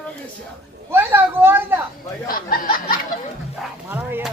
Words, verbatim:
Goyla goyla.